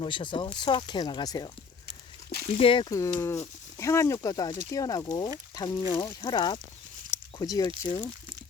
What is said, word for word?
오셔서 수확해 나가세요. 이게 그 항암 효과도 아주 뛰어나고 당뇨, 혈압, 고지혈증